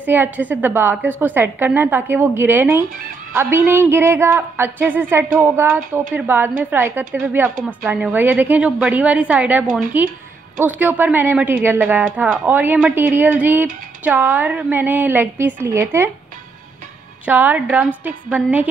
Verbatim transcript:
से अच्छे से दबा के उसको सेट करना है ताकि वो गिरे नहीं। अभी नहीं गिरेगा, अच्छे से सेट होगा तो फिर बाद में फ्राई करते हुए भी आपको मसला नहीं होगा। ये देखें जो बड़ी वाली साइड है बोन की, उसके ऊपर मैंने मटेरियल लगाया था और ये मटेरियल जी चार मैंने लेग पीस लिए थे। चार ड्रम स्टिक्स बनने के